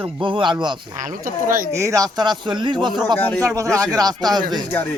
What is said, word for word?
বহু আলু আছে। আলু তো পুরো এই রাস্তাটা চল্লিশ বছর বা পঞ্চাশ বছর আগে রাস্তা আছে।